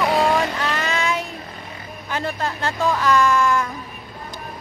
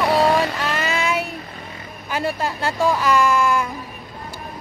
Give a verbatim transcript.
Noon ay ano ta na to ah